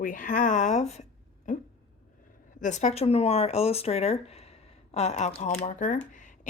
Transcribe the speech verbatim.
we have oh, the Spectrum Noir Illustrator uh, alcohol marker.